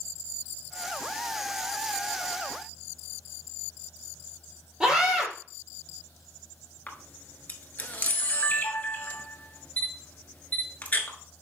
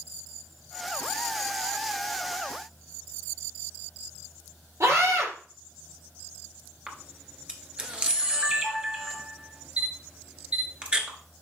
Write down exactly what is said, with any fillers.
(no speech)